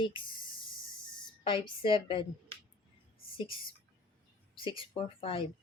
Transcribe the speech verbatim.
six five seven, six six four five.